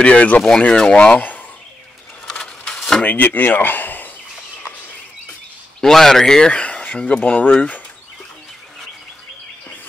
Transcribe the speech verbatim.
videos up on here in a while. Let me get me a ladder here so I can go up on the roof.